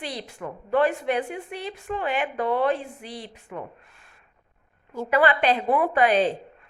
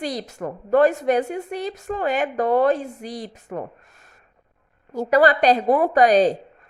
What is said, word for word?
y. dois vezes y é dois y. Então, a pergunta é,